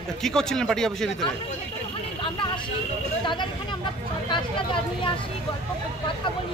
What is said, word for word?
কি করছিলেন পার্টি অফিসের ভিতরে? আমরা আসি দাদার এখানে আমরা কাজটা নিয়ে আসি, গল্প কথা বলি।